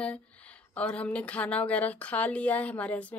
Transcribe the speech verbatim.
और हमने खाना वगैरह खा लिया है। हमारे हस्बैंड